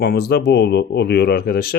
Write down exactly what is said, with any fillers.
yapmamız da bu oluyor arkadaşlar.